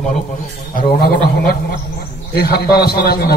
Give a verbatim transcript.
আৰু অনাগত সময়ত এই সাতটা ৰাস্তাৰে আমি